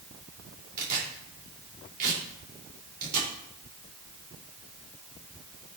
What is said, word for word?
(no speech)